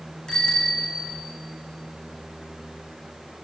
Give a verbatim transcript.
(no speech)